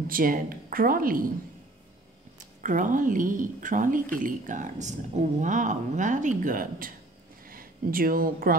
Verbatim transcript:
Jed Crawley. Crawley, Crawley के लिए का आंसर. Wow, very good. जो